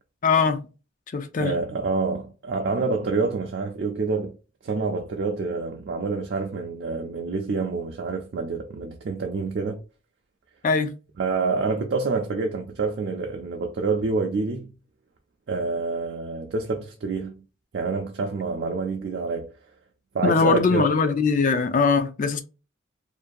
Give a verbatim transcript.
اه شفتها. اه آه، عامله بطاريات ومش عارف ايه وكده، بتصنع بطاريات آه، معموله مش عارف من آه، من ليثيوم ومش عارف مادة- مادتين تانيين كده. ايوه. آه، انا كنت اصلا اتفاجئت، انا كنت عارف ان ان بطاريات بي واي دي دي آه، تسلا بتشتريها. يعني انا ما كنتش عارف المعلومه دي جديده عليا، فعايز انا برضو اسالك كده. المعلومه دي اه لسه